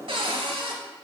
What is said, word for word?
(no speech)